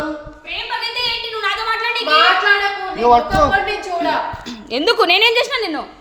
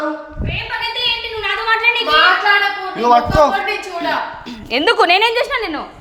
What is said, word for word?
ఎందుకు నేనేం చేసినా నిన్ను